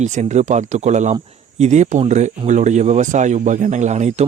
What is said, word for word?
சென்று பார்த்து கொள்ளலாம். இதே போன்று உங்களுடைய விவசாய உபகரணங்கள் அனைத்தும்